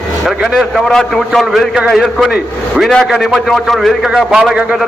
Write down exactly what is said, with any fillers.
గణేష్ నవరాత్రి ఉత్సవాలు వేదికగా చేసుకుని వినాయక నిమజ్జనోత్సవం వేదికగా బాలగంగాధర్